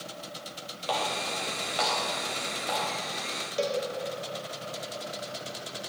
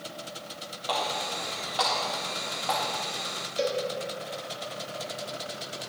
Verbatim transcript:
(no speech)